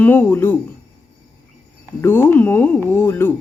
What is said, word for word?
మూలు do ము ఊలు